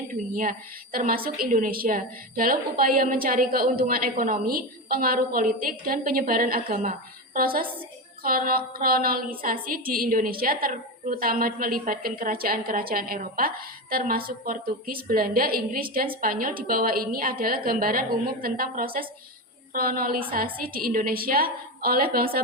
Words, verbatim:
dunia, termasuk Indonesia, dalam upaya mencari keuntungan ekonomi, pengaruh politik, dan penyebaran agama. Proses kolonisasi di Indonesia terutama melibatkan kerajaan-kerajaan Eropa, termasuk Portugis, Belanda, Inggris, dan Spanyol. Di bawah ini adalah gambaran umum tentang proses kolonisasi di Indonesia oleh bangsa